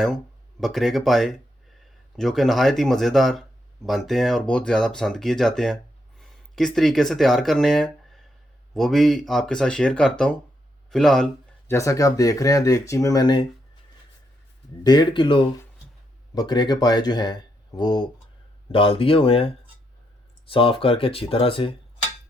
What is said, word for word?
बकरे के पाए, जो कि नहायत ही मज़ेदार बनते हैं और बहुत ज़्यादा पसंद किए जाते हैं। किस तरीके से तैयार करने हैं वो भी आपके साथ शेयर करता हूँ। फ़िलहाल जैसा कि आप देख रहे हैं, देगची में मैंने डेढ़ किलो बकरे के पाए जो हैं वो डाल दिए हुए हैं, साफ़ करके अच्छी तरह से।